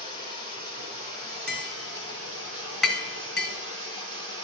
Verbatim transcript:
(no speech)